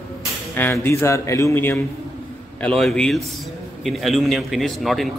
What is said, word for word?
And these are aluminum alloy wheels in aluminum finish, not in